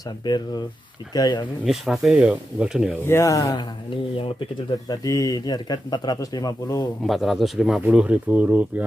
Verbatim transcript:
hampir tiga ya. Ini serapnya ya golden ya? Ya, ini yang lebih kecil dari tadi. Ini harga empat ratus lima puluh. empat ratus lima puluh ribu rupiah.